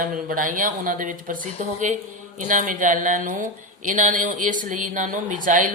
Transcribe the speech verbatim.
ਬਣਾਈਆਂ ਉਹਨਾਂ ਦੇ ਵਿੱਚ ਪ੍ਰਸਿੱਧ ਹੋ ਗਏ। ਇਹਨਾਂ ਮਿਜ਼ਾਈਲਾਂ ਨੂੰ ਇਹਨਾਂ ਨੇ ਇਸ ਲਈ ਇਹਨਾਂ ਨੂੰ ਮਿਜ਼ਾਈਲ